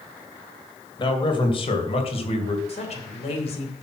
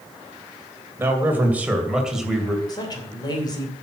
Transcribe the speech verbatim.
Now, Reverend Sir, much as we were... Such a lazy